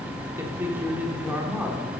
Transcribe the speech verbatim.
get featured in your model.